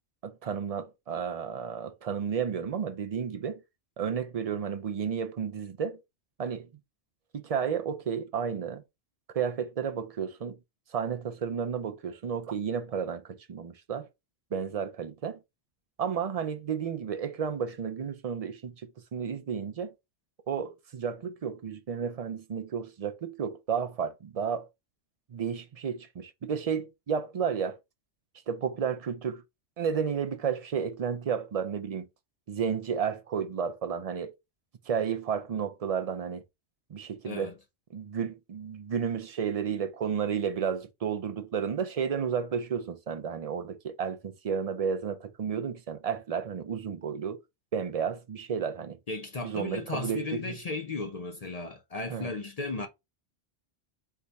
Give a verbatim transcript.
A tanımla aaa, tanımlayamıyorum ama dediğin gibi, örnek veriyorum, hani, bu yeni yapım dizide, hani, hikâye okay, aynı. Kıyafetlere bakıyorsun, sahne tasarımlarına bakıyorsun, okay, yine paradan kaçınmamışlar, benzer kalite. Ama, hani, dediğin gibi ekran başında günün sonunda işin çıktısını izleyince o sıcaklık yok. Yüzüklerin Efendisi'ndeki o sıcaklık yok. Daha farklı, daha değişik bir şey çıkmış. Bir de şey yaptılar ya, işte, popüler kültür nedeniyle birkaç bir şey eklenti yaptılar. Ne bileyim, zenci elf koydular falan. Hani, hikâyeyi farklı noktalardan, hani, bir şekilde Evet. gü günümüz şeyleriyle, konularıyla birazcık doldurduklarında şeyden uzaklaşıyorsun sen de. Hani, oradaki elfin siyahına beyazına takılmıyordun ki sen. Elfler, hani, uzun boylu, bembeyaz bir şeyler, hani. Ya Biz kitapta bile onları kabul ettik. tasvirinde şey diyordu mesela. Elfler Hıı. işte